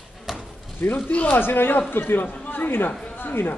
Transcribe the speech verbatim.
Siinä on tilaa, siinä jatkotila. Siinä, siinä.